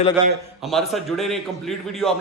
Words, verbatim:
लगा है, हमारे साथ जुड़े रहे। कंप्लीट वीडियो आपने